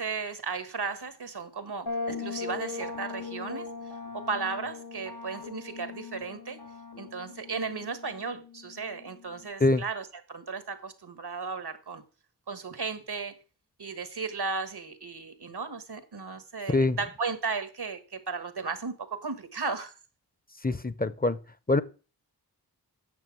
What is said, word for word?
veces hay frases que son como exclusivas de ciertas regiones o palabras que pueden significar diferente. Entonces, en el mismo español sucede. Entonces, Sí, claro, si de pronto él está acostumbrado a hablar con, con su gente y decirlas y, y- y no, no se, no se sí, da cuenta él que, que para los demás es un poco complicado. sí, sí, tal cual. Bueno,